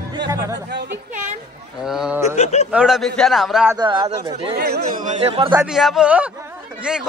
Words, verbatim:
एउटा big fan हाम्रो आज आज भेटे ए प्रसादी यहाँ पो हो यही